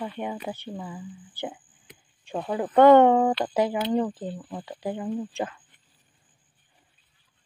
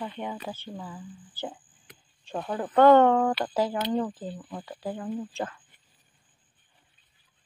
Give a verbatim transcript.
heo ta chỉ mà sẽ cho họ được bơ tập tay gió nhung thì một tập tay gió nhung cho